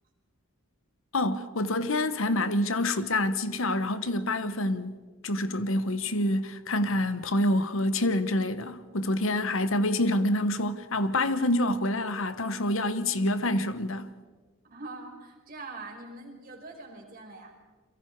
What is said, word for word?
哦，我昨天才买了一张暑假的机票，然后这个八月份就是准备回去看看朋友和亲人之类的。我昨天还在微信上跟他们说，啊，我八月份就要回来了哈，到时候要一起约饭什么的。啊，这样啊，你们有多久没见了呀？